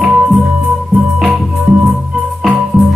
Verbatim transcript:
(no speech)